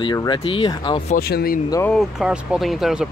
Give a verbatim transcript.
You're ready? Unfortunately, no car spotting in terms of